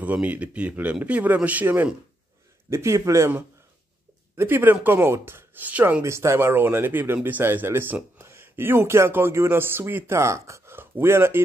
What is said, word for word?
we go meet the people them. The people them shame him. The people them, the people them come out strong this time around and the people them decide, listen, you can't come give us sweet talk. We are not